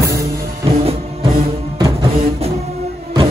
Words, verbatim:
(no speech)